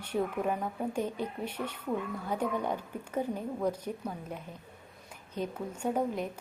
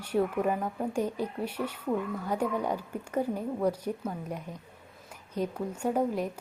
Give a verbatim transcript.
शिवपुराणामध्ये एक विशेष फूल महादेवाला अर्पित करणे वर्जित मानले आहे. हे फूल चढवले